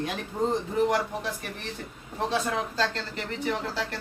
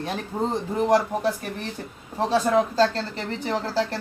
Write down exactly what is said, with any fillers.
यानी ध्रुव और फोकस के बीच, फोकस और वक्रता केंद्र के बीच, वक्रता केंद्र